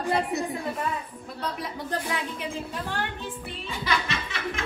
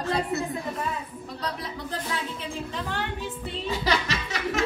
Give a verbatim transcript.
Vlog sila sa labas. Magba-vlogging kami. Come on, Misty!